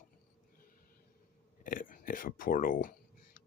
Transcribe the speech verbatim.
if a portal